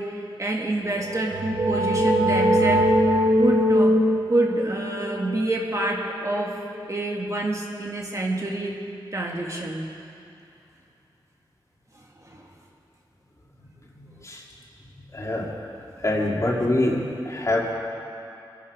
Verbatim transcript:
an investor who position themselves could uh, could uh, be a part of a once in a century transaction. Uh, and but we have